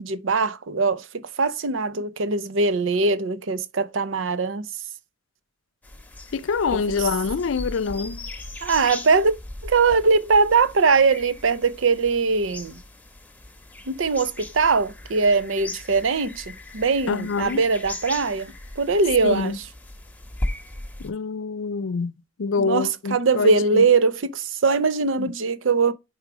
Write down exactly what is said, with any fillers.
de barco, eu fico fascinado com aqueles veleiros, aqueles catamarãs. Fica onde lá? Não lembro, não. Ah, é perto daquela, ali perto da praia, ali perto daquele. Não tem um hospital que é meio diferente? Bem na Aham, beira da praia? Por ali, eu sim. acho. Hum, boa, Nossa, a gente cada pode ir. veleiro, eu fico só imaginando o dia que eu vou